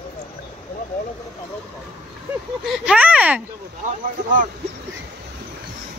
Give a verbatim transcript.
হ্যাঁ